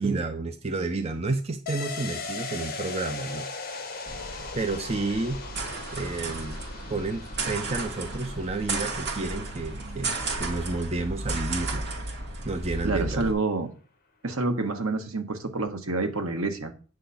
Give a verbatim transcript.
vida, un estilo de vida. No es que estemos inmersidos en un programa, ¿no? Pero sí eh, ponen frente a nosotros una vida que quieren que, que, que nos moldeemos a vivirla. Nos llenan de Claro, es verdad. algo, es algo que más o menos es impuesto por la sociedad y por la iglesia.